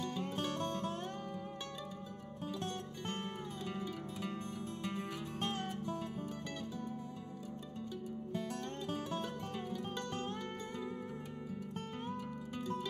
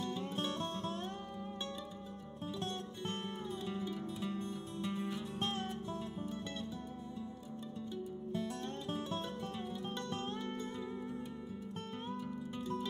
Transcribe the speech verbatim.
(no speech)